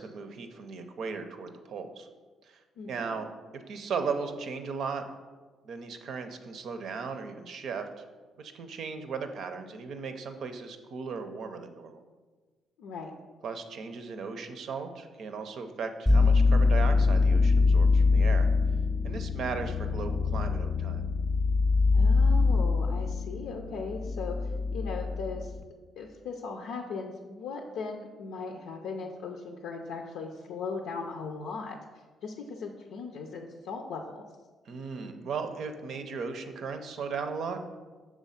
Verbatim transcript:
to move heat from the equator toward the poles. Now, Hmm. if these salt levels change a lot, then these currents can slow down or even shift, which can change weather patterns and even make some places cooler or warmer than normal. Right. Plus, changes in ocean salt can also affect how much carbon dioxide the ocean absorbs from the air, and this matters for global climate over time. Oh, I see. Okay. So, you know, those if this all happens, what then might happen if ocean currents actually slow down a lot just because of changes in salt levels? Mm, well, if major ocean currents slow down a lot,